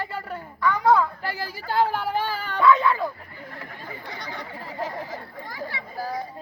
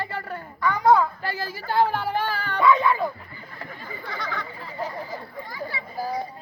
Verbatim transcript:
சொல்றேன். ஆமா எனக்கு